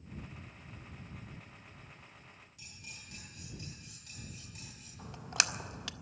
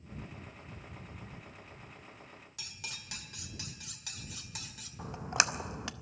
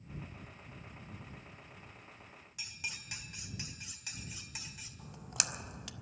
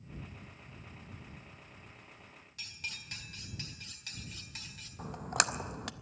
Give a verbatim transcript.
(no speech)